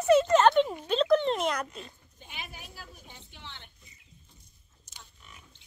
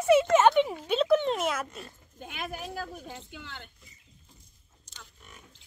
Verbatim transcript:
सही थी, अभी बिल्कुल नहीं आती। भैंस आएंगे, कोई भैंस के मारे